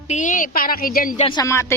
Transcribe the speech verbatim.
Para kay dyan, dyan sa mga